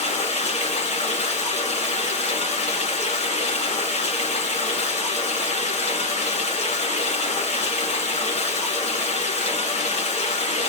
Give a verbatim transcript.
(no speech)